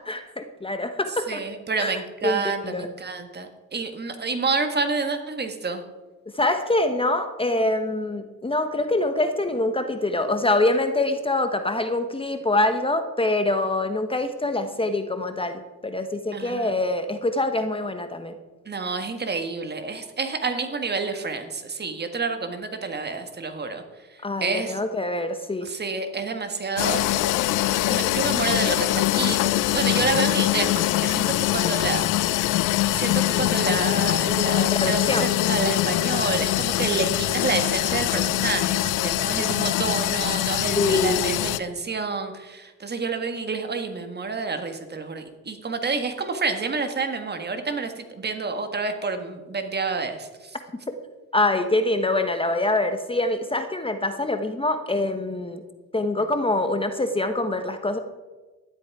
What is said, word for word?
Claro. Sí, pero me encanta, me Entiendo. encanta. ¿Y, no- y Modern Family no has visto? ¿Sabes qué? No, em, no, creo que nunca he visto ningún capítulo. O sea, obviamente he visto capaz algún clip o algo, pero nunca he visto la serie como tal. Pero sí sé que Ajá. he escuchado que es muy buena también. No, es increíble. Es, es al mismo nivel de Friends. Sí, yo te lo recomiendo que te la veas, te lo juro. Ay, la tengo Es, que ver, sí. sí, es demasiado. Yo me, yo me muero de la risa. Y bueno, yo la veo en inglés porque siento que cuando la, siento que cuando la, la traducen al Traducción. español es como que le quitas la esencia del personaje, porque no es el mismo tono, no es el- la misma Sí. intención. Entonces yo lo veo en inglés, oye, me muero de la risa, te lo juro. Y como te dije, es como Friends, ya me la sé de memoria. Ahorita me lo estoy viendo otra vez por veinteava vez. Ay, qué lindo. Bueno, la voy a ver. Sí, a mí, ¿sabes qué me pasa lo mismo? Em, tengo como una obsesión con ver las cosas